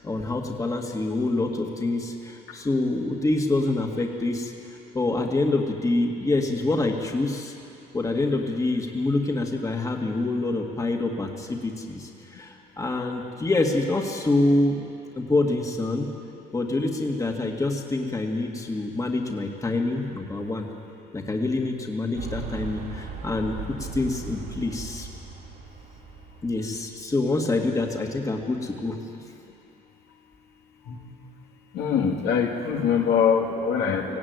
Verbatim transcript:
on how to balance a whole lot of things. So this doesn't affect this. But at the end of the day, yes, it's what I choose. But at the end of the day, it's looking as if I have a whole lot of piled up activities. And yes, it's not so burdensome. But the only thing that I just think I need to manage my timing, number one. Like I really need to manage that time and put things in place. Yes. So once I do that, I think I'm good to go. Hmm. I couldn't remember when I